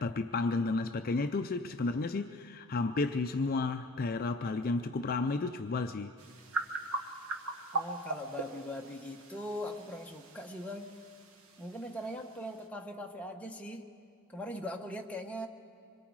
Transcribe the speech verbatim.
babi panggang dan lain sebagainya itu sih, sebenarnya sih hampir di semua daerah Bali yang cukup ramai itu jual sih. Oh, kalau babi-babi itu aku kurang suka sih bang. Mungkin rencananya pengen ke kafe-kafe aja sih. Kemarin juga aku lihat kayaknya